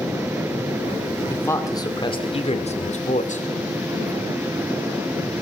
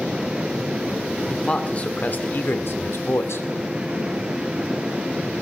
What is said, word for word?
Far suppressed eagerness in sports.